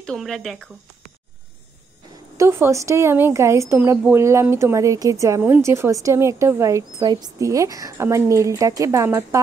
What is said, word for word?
তোমরা দেখো। তো ফার্স্টেই আমি গাইস তোমরা বললাম আমি তোমাদেরকে যেমন যে ফার্স্টে আমি একটা হোয়াইট ওয়াইপস দিয়ে আমার নেলটাকে বা আমার পা